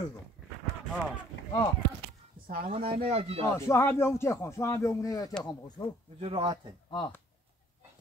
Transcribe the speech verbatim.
啊啊，啥么呢？那要记得。啊，说还不要健康，说还不要那个健康保守，就这阿疼啊。